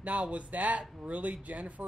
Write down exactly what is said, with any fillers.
Now, was that really Jennifer